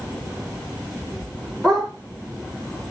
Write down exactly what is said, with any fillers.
(no speech)